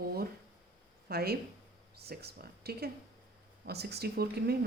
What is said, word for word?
Four five six बार, ठीक है। और सिक्सटी फोर की में